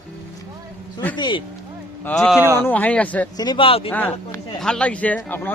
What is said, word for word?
শ্ৰুতি যিখিনি মানুহ আহি আছে চিনি পাওঁ, ভাল লাগিছে আপোনাৰ